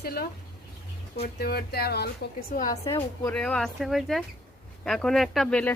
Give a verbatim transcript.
ছিল পড়তে পড়তে আর অল্প কিছু আছে, উপরেও আছে। ওই যে এখন একটা বেলে